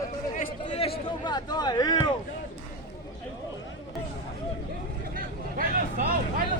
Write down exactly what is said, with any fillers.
Este tombador, eu! Vai lançar, vai lançar!